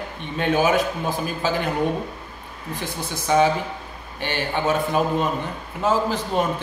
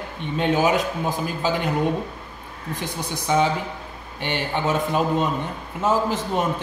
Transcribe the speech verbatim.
e melhoras para o nosso amigo Wagner Lobo. Não sei se você sabe, é, agora final do ano, né? Final, começo do ano,